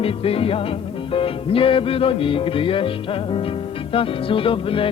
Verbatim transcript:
Ja nie było nigdy jeszcze tak cudownego.